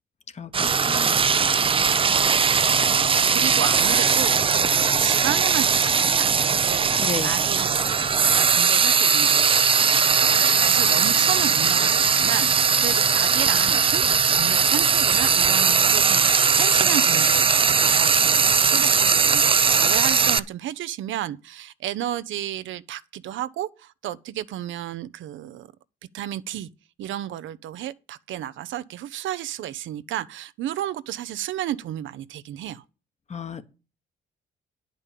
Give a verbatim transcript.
OK。推广这个过程，当然嘛，对，啊，这个现在是很多，但是我们操作很慢，这个啊，别人很辛苦，我们跟这个那一样的就是한 시간 정도 좀 해주시면 에너지를 받기도 하고 또 어떻게 보면 그 비타민 D 이런 거를 또 해, 밖에 나가서 이렇게 흡수하실 수가 있으니까 이런 것도 사실 수면에 도움이 많이 되긴 해요. 아,